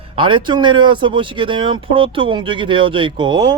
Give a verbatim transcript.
아래쪽 내려와서 보시게 되면 포로트 공조기 되어져 있고